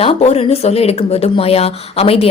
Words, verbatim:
நான் போறேன்னு சொல்ல எடுக்கும்போதும் மாயா அமைதியா